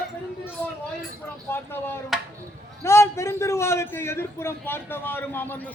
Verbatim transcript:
நான் பெருந்திருவாளுக்கு எதிர்ப்புறம் பார்த்தவாறும் அமர்ந்த